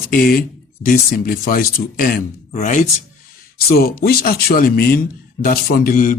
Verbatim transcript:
A, this simplifies to M, right? So which actually mean that from the